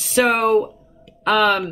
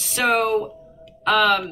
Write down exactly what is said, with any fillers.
So, um,